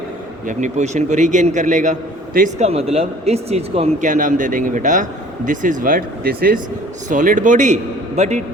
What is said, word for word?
ये अपनी पोजीशन को रीगेन कर लेगा। तो इसका मतलब इस चीज़ को हम क्या नाम दे देंगे बेटा, this is what, this is solid body but it